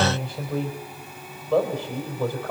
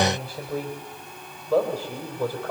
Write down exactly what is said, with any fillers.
simply love the shoes was a